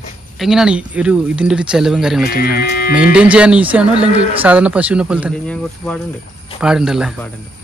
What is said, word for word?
എങ്ങനെയാണ് ഈ ഒരു ഇതിൻ്റെ ഒരു ചിലവും കാര്യങ്ങളൊക്കെ എങ്ങനെയാണ് മെയിൻറ്റെയിൻ ചെയ്യാൻ ഈസിയാണോ അല്ലെങ്കിൽ സാധാരണ പശുവിനെ പോലെ തന്നെ? കുറച്ച് പാടുണ്ട് പാടുണ്ടല്ലേ പാടുണ്ട്